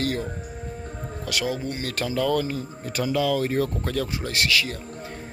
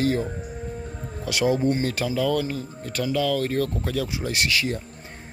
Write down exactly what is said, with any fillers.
hiyo, kwa sababu mitandaoni mitandao iliweko kwa ajili ya kuturahisishia.